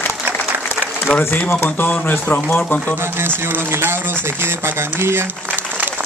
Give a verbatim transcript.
Lo recibimos con todo nuestro amor, con todo nuestro... Señor Los Milagros, de aquí de Pacanguilla.